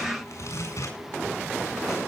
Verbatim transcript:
(no speech)